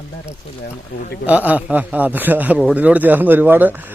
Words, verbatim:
റോഡിനോട് ചേർന്ന് ഒരുപാട്